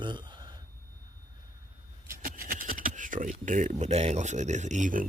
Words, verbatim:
Straight dirt, but they ain't gonna say this even.